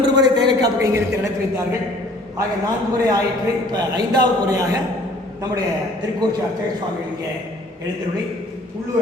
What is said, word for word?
மூன்று முறை தேரைக்காப்பு கைங்கரியத்தை நடத்தி வைத்தார்கள். ஆக நான்கு முறை ஆயிற்று. இப்போ ஐந்தாவது முறையாக நம்முடைய திருக்கோச்சி அர்ச்சக சுவாமிகள் இங்கே எழுந்தருளி உள்ளூர்